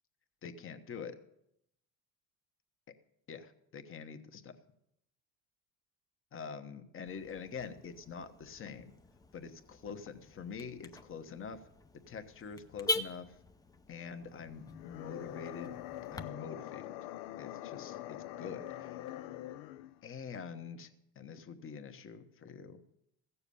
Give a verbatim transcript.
they can't do it. Yeah, they can't eat the stuff. Um, and it, and again, it's not the same, but it's close. For me, it's close enough. The texture is close enough, and I'm motivated. I'm motivated. It's just, it's good. And, and this would be an issue for you,